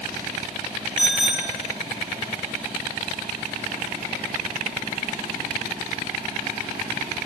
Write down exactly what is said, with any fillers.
(no speech)